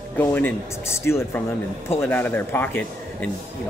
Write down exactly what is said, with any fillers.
go in and steal it from them and pull it out of their pocket and, you know,